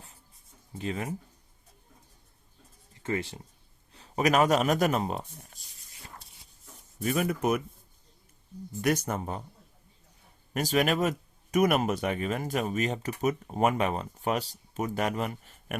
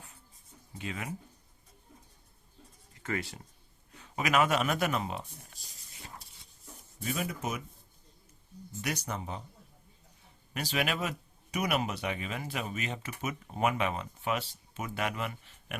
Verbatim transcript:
given equation. Okay, now the another number. We're going to put this number. Means whenever two numbers are given, so we have to put one by one. First put that one and